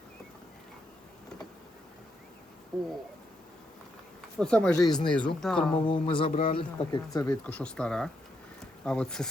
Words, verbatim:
О. Оце майже і знизу да. Кормову ми забрали, да, так як да. Це видко, що стара. А от це